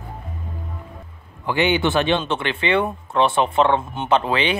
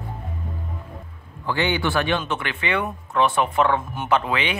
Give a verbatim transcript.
Oke, itu saja untuk review crossover empat W